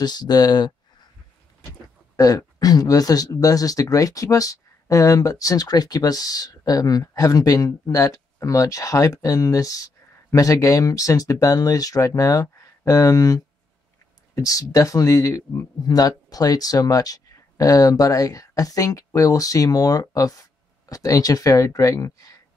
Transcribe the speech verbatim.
versus the uh, versus versus the Gravekeepers. Um, but since Gravekeepers um, haven't been that much hype in this meta game since the ban list right now, um, it's definitely not played so much. Uh, but I, I think we will see more of, of the Ancient Fairy Dragon